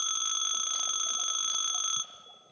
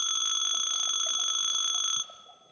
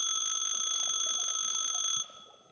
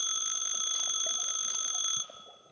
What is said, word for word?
(no speech)